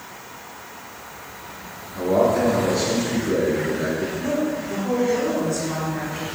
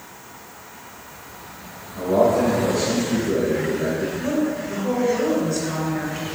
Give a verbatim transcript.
A volte nella semplice